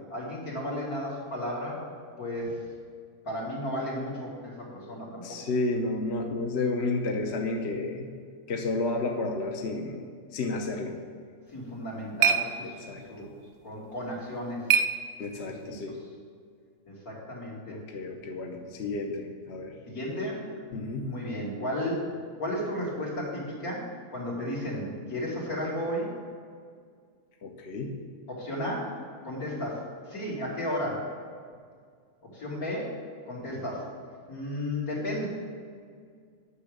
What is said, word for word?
alguien que no vale nada su palabra, pues para mí no vale mucho esa persona tampoco. Sí, no, no, no es de un interés alguien que, que solo habla por hablar sin, sin hacerlo. Sin fundamentar sus, Exacto, sus con, con acciones, sus exacto, sí. dichos. Exactamente. Ok, ok, bueno, siguiente, a ver. Siguiente. Ujú. Muy bien. ¿Cuál, cuál es tu respuesta típica cuando te dicen, ¿quieres hacer algo hoy? Ok. Opción A, contestas, sí, ¿a qué hora? Opción B, contestas, "Mm, depende.